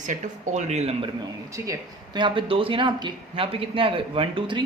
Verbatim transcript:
Set of all real number में होंगे, ठीक है। तो यहाँ पे दो थे ना आपके, यहाँ पे कितने आ गए, वन टू थ्री,